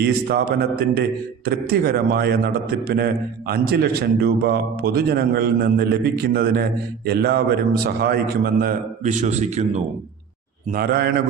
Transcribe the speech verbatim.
ഈ സ്ഥാപനത്തിൻ്റെ തൃപ്തികരമായ നടത്തിപ്പിന് അഞ്ച് ലക്ഷം രൂപ പൊതുജനങ്ങളിൽ നിന്ന് ലഭിക്കുന്നതിന് എല്ലാവരും സഹായിക്കുമെന്ന് വിശ്വസിക്കുന്നു. നാരായണ